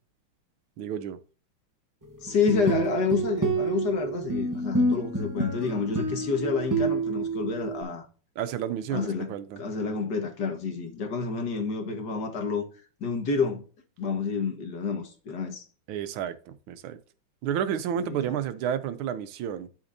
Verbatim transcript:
digo yo. Sí, sí, a, a- a mí me gusta, a mí me gusta la verdad, sí, o sea, todo lo que se pueda. Entonces, digamos, yo sé que sí o sí a la Inca no tenemos que volver a, a- Hacer las a misiones que hacerla, faltan. a hacerla completa, claro, sí, sí. Ya cuando estamos a nivel muy O P que podamos matarlo de un tiro, vamos y, y lo hacemos de una vez. Exacto, exacto. Yo creo que en ese momento podríamos hacer ya de pronto la misión.